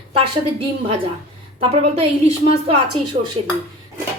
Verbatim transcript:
তার সাথে ডিম ভাজা, তারপর বলতো ইলিশ মাছ তো আছেই সর্ষে দিয়ে।